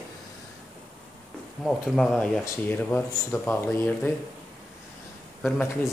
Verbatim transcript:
Amma oturmağa yaxşı yeri var, üstü də bağlı yerdir. Hörmətli